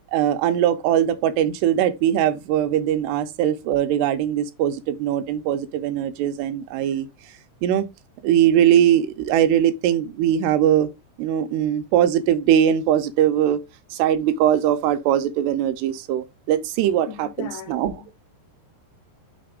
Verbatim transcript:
uh, unlock all the potential that we have uh, within ourselves uh, regarding this positive note and positive energies. And I, you know, we really, I really think we have a, you know, mm, positive day and positive uh, side because of our positive energy. So let's see what happens now. Exactly.